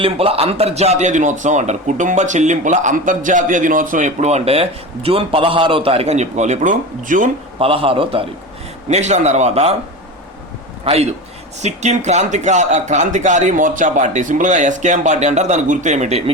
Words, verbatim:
చెల్లింపుల అంతర్జాతీయ దినోత్సవం అంటారు. కుటుంబ చెల్లింపుల అంతర్జాతీయ దినోత్సవం ఎప్పుడు అంటే జూన్ పదహారో తారీఖు అని చెప్పుకోవాలి. ఇప్పుడు జూన్ పదహారో తారీఖు. నెక్స్ట్ దాని తర్వాత ఐదు సిక్కిం క్రాంతికా క్రాంతికారి మోర్చా పార్టీ, సింపుల్గా ఎస్కేఎం పార్టీ అంటారు. దాని గుర్తు ఏమిటి?